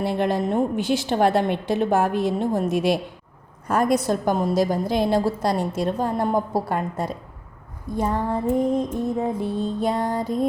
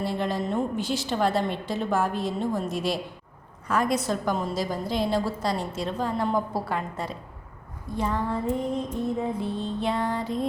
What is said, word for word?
ಮನೆಗಳನ್ನು ವಿಶಿಷ್ಟವಾದ ಮೆಟ್ಟಲು ಬಾವಿಯನ್ನು ಹೊಂದಿದೆ. ಹಾಗೆ ಸ್ವಲ್ಪ ಮುಂದೆ ಬಂದರೆ ನಗುತ್ತಾ ನಿಂತಿರುವ ನಮ್ಮಪ್ಪು ಕಾಣ್ತಾರೆ. ಯಾರೇ ಇರಲಿ ಯಾರೇ